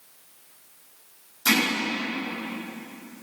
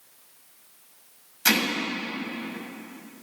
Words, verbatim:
(no speech)